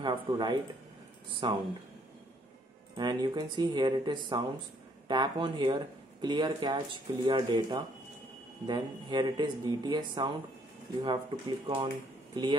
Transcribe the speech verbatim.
have to write sound, and you can see here it is sounds. Tap on here, clear cache, clear data. Then here it is D T S sound. You have to click on clear